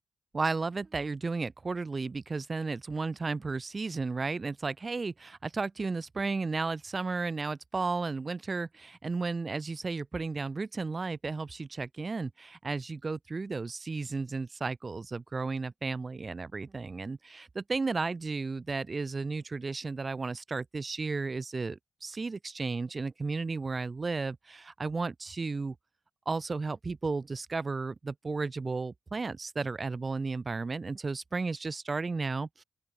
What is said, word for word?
Well, I love it that you're doing it quarterly because then it's one time per season, right? And it's like, hey, I talked to you in the spring and now it's summer and now it's fall and winter. And when, as you say, you're putting down roots in life, it helps you check in as you go through those seasons and cycles of growing a family and everything. And the thing that I do that is a new tradition that I want to start this year is a seed exchange in a community where I live. I want to also help people discover the forageable plants that are edible in the environment. And so spring is just starting now.